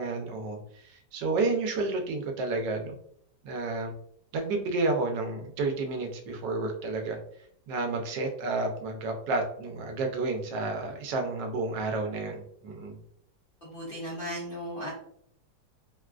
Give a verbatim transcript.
Ayan, oo. So ayun usual routine ko talaga 'no, na nagbibigay ako ng thirty minutes before work talaga na mag-set up, mag, ah, plot nung, ah, gagawin sa isang, ah, buong araw na yun, mm. Mabuti naman 'no at